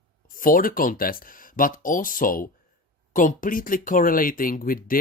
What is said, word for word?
for the contest, but also completely correlating with their